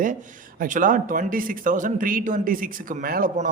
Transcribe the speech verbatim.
ஆக்சுவலாக twenty six thousand three twenty சிக்ஸுக்கு மேலே போனால்